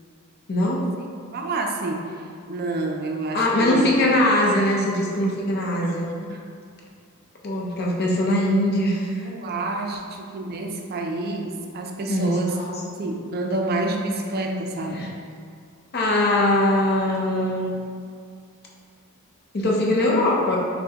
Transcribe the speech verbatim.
Não? Sem falar assim. Não, eu acho Ah, que mas não não. fica na Ásia, né? Você disse que não fica na Ásia. Pô, tava pensando na Índia. Eu acho que nesse país as É, pessoas, nossa. sim, andam mais de bicicleta, sabe? Ah, então fica na Europa.